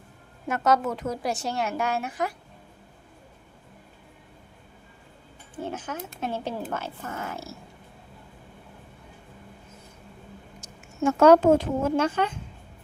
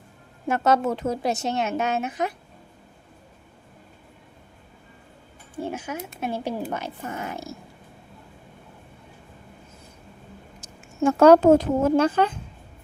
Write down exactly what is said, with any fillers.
แล้วก็บลูทูธเปิดใช้งานได้นะคะนี่นะคะอันนี้เป็น Wi-Fi แล้วก็บลูทูธนะคะ